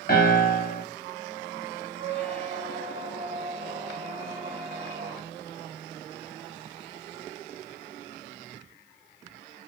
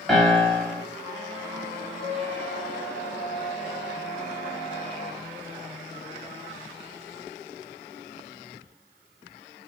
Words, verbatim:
(no speech)